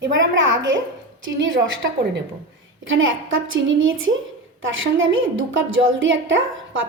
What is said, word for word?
এবার আমরা আগে চিনির রসটা করে নেব। এখানে এক কাপ চিনি নিয়েছি, তার সঙ্গে আমি দু কাপ জল দিয়ে একটা